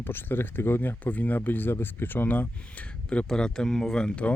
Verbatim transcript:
Po czterech tygodniach powinna być zabezpieczona preparatem Movento.